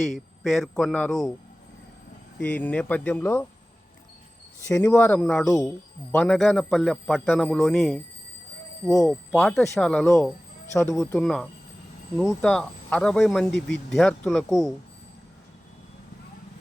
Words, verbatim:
పేర్కొన్నారు. ఈ నేపథ్యంలో శనివారం నాడు బనగానపల్లె పట్టణంలోని ఓ పాఠశాలలో చదువుతున్న నూట అరవై మంది విద్యార్థులకు